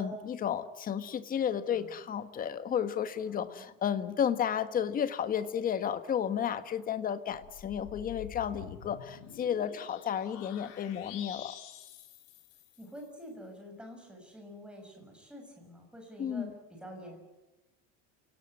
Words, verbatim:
嗯，一种情绪激烈的对抗，对，或者说是一种，嗯，更加就越吵越激烈，导致我们俩之间的感情也会因为这样的一个激烈的吵架而一点点被磨灭了。你会记得就是当时是因为什么事情吗？会是一个嗯。比较严